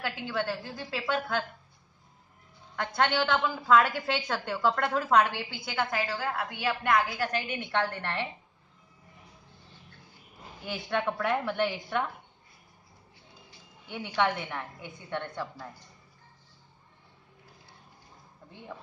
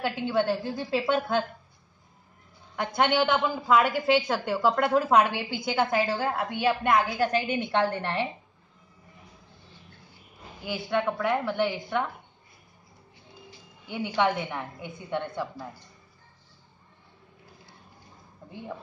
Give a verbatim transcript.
Cutting बताई, क्योंकि paper खत अच्छा नहीं होता, अपन फाड़ के फेंक सकते हो, कपड़ा थोड़ी फाड़ के, पीछे का साइड हो गया। अब ये अपने आगे का साइड ये निकाल देना है, ये एक्स्ट्रा कपड़ा है, मतलब एक्स्ट्रा ये निकाल देना है, इसी तरह से अपना है। अभी